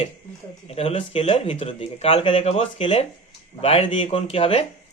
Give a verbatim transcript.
এটা হলো স্কেলের ভিতরের দিকে। কালকে দেখাবো স্কেলের বাইরের দিকে কোণ কি হবে,